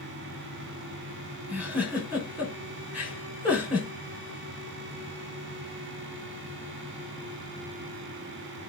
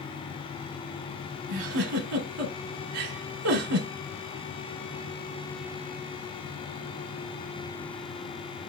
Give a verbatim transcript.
(no speech)